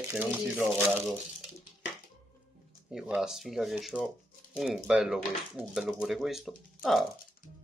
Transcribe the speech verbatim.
che non si trova la tosta. Io la sfiga che ho, uh, bello questo, uh, bello pure questo. Ah,